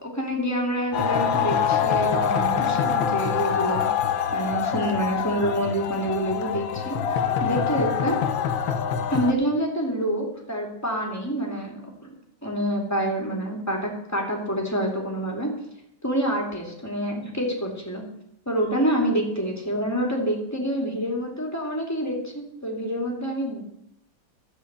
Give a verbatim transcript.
ওখানে গিয়ে আমরা মানে সুন্দর মন্দির মন্দিরগুলো দেখছি, দেখতে দেখতে আমি দেখলাম যে একটা লোক, তার পা নেই, মানে উনি পায়ের মানে পাটা কাটা পড়েছে হয়তো কোনোভাবে, তো উনি আর্টিস্ট, উনি স্কেচ করছিল। এবার ওটা না আমি দেখতে গেছি, এবার আমি ওটা দেখতে গিয়ে ভিড়ের মধ্যে, ওটা অনেকেই দেখছে, তো ভিড়ের মধ্যে আমি